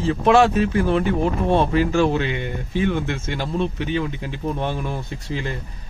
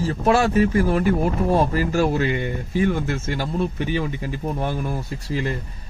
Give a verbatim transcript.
எப்படா திருப்பி இந்த வண்டி ஓட்டுவோம் அப்படின்ற ஒரு ஃபீல் வந்துருச்சு. நம்மளும் பெரிய வண்டி கண்டிப்பா ஒன்று வாங்கணும், சிக்ஸ் வீலு